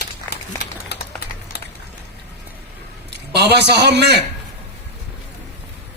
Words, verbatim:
बाबा साहब ने